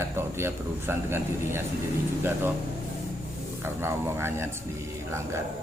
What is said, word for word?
Atau dia berurusan dengan dirinya sendiri juga toh, karena omongannya dilanggar.